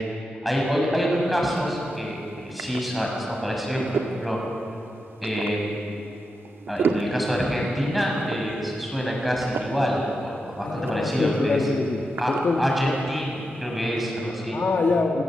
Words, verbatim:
hay, hay otros casos que sí son, son parecidos, por ejemplo, eh, en el caso de Argentina eh, se suena casi igual, bastante parecido, que es Argentina, creo que es algo así. Ah, ya.